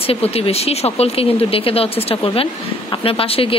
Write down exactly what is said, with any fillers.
প্রতিবেশী সকলকে কিন্তু ডেকে দেওয়ার চেষ্টা করবেন। আপনার পাশের